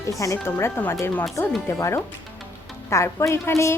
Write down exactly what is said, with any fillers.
এখানে তোমরা তোমাদের মতো দিতে পারো। তারপর এখানে